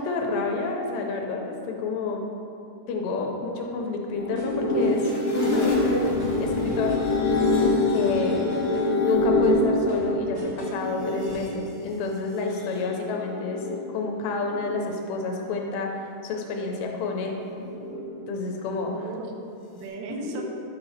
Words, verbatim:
de rabia, o sea, la verdad estoy como, tengo mucho conflicto interno porque es un escritor que nunca puede estar solo y ya se ha casado tres veces. Entonces la historia básicamente es como cada una de las esposas cuenta su experiencia con él. Entonces como de eso.